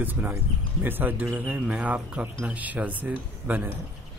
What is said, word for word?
बना के मेरे साथ जुड़े रहे। मैं आपका अपना शाज़िब बने रहे।